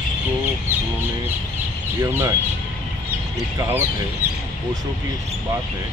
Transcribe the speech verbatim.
को उन्होंने गिरना है। एक कहावत है, ओशो की बात है